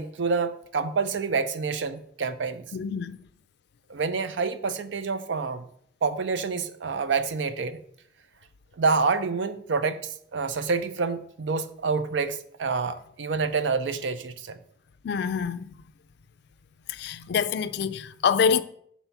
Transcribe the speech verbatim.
through the compulsory vaccination campaigns. Mhm. When a high percentage of uh, population is uh, vaccinated, the hard immune protects uh, society from those outbreaks uh, even at an early stage itself. Mhm. Definitely. A very